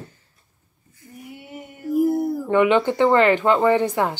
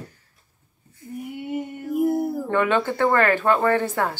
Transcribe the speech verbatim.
You. No, look at the word. What word is that?